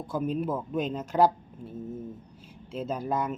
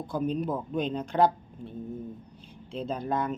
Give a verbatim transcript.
คอมเมนต์บอกด้วยนะครับนี่แต่ด้านล่าง